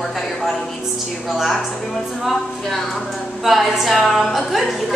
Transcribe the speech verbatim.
Work out your body needs to relax every once in a while. Yeah. But um, a good, you